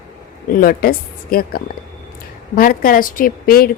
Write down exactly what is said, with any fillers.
Lotus या कमल। भारत का राष्ट्रीय पेड़